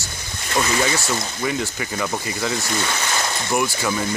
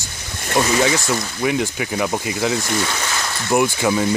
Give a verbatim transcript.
Okay, I guess the wind is picking up. Okay, because I didn't see boats coming.